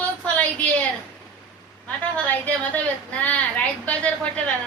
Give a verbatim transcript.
ফলাই দিয়ে মাথা ফলাই দিয়ে মাথা বেশ না রাইত বাজার কয়টা